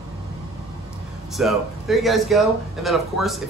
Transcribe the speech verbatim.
So there you guys go. And then of course, if